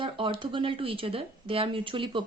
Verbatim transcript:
are orthogonal to each other. They are mutually perpendicular.